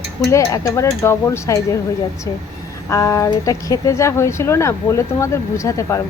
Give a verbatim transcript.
ফুলে একেবারে ডবল সাইজের হয়ে যাচ্ছে। আর এটা খেতে যা হয়েছিল না, বলে তোমাদের বোঝাতে পারবো